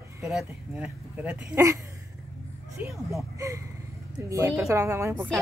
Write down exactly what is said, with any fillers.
Espérate, mira, espérate. ¿Sí o no? Bien. Pues, pero vamos a enfocar.